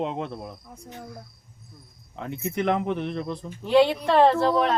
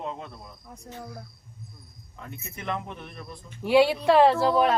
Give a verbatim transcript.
वाघ होता बाळा असं एवढा. आणि किती लांब होतं तुझ्यापासून? ये इथं जवळ